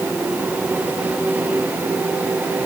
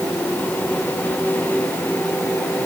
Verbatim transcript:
(no speech)